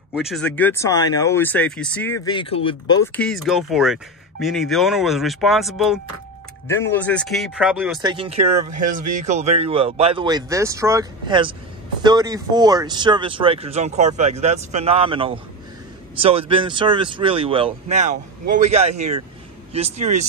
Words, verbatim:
which is a good sign. I always say if you see a vehicle with both keys, go for it. Meaning the owner was responsible, didn't lose his key, probably was taking care of his vehicle very well. By the way, this truck has thirty-four service records on Carfax. That's phenomenal. So it's been serviced really well. Now, what we got here, your steering